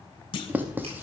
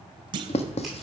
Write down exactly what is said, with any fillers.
(no speech)